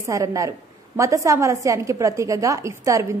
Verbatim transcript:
చేశారన్నారు. మత సామరస్యానికి ప్రతీకగా ఇఫ్తార్ విందు